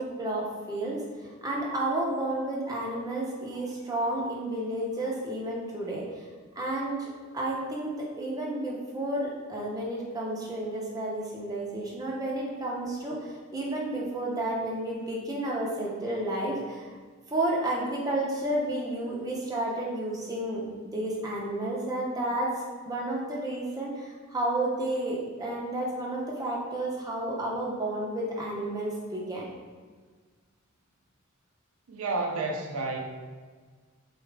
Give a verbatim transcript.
plow fields, and our bond with animals is strong in villages even today. And I think that even before, uh, when it comes to industrialized civilization, or when it comes to even before that, when we begin our settled life, for agriculture we u- we started using these animals, and that's one of the reason how they and that's one of the factors how our bond with animals began. Yeah, that's right.